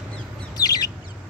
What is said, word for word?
(no speech)